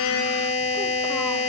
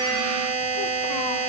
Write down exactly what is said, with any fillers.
(no speech)